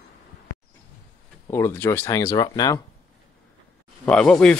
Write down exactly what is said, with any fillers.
All of the joist hangers are up now. Right, what we've